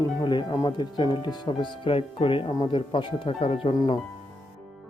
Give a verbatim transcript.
হলে আমাদের চ্যানেলটি সাবস্ক্রাইব করে আমাদের পাশে থাকার জন্য